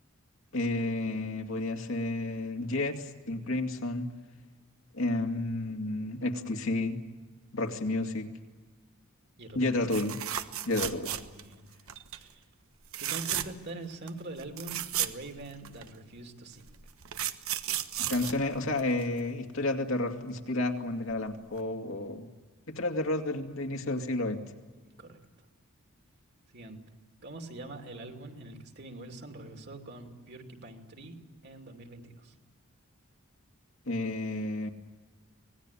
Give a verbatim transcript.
Eh, podría ser Yes, King Crimson, em, X T C, Roxy Music, Jethro Tull. Jethro Tull. Jethro Tull. ¿Qué concepto está en el centro del álbum The Raven That Refused to Sing? Canciones, o sea, eh, historias de terror inspiradas como en The Allan Poe o historias de terror del, del inicio del siglo veinte. Correcto. Siguiente. ¿Cómo se llama el álbum en el que Steven Wilson regresó con Porcupine Tree en dos mil veintidós? Eh,